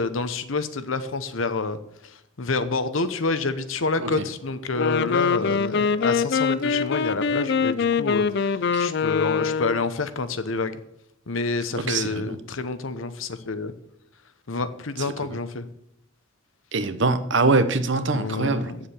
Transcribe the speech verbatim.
euh, dans le sud-ouest de la France, vers, euh, vers Bordeaux, tu vois, et j'habite sur la côte. Okay. Donc euh, là, euh, à cinq cents mètres de chez moi, il y a la plage, et du coup, euh, je, peux, je peux aller en faire quand il y a des vagues. Mais ça okay, fait très longtemps que j'en fais, ça fait vingt, plus de vingt ans que j'en fais. Et ben, ah ouais, plus de vingt ans, incroyable.